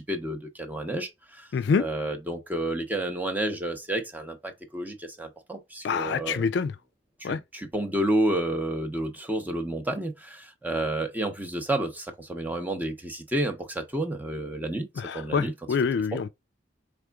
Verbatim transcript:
équipés de de canons à neige. Mmh mh. Heu, donc heu, les canons à neige, heu, c'est vrai que ça a un impact écologique assez important puisque, Bah, tu heu, m'étonnes. tu Ouais. tu pompes de l'eau, heu, de l'eau de source, de l'eau de montagne, heu et en plus de ça, bah, ça consomme énormément d'électricité, hein, pour que ça tourne, heu, la nuit. Ça tourne la Ouais, nuit quand il oui, fait oui, très oui, froid. on